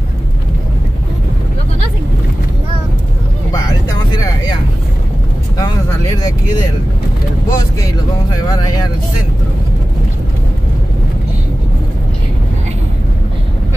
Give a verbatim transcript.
¿Lo conocen? No. Va, ahorita vamos a ir allá. Vamos a salir de aquí del, del bosque y los vamos a llevar allá al centro.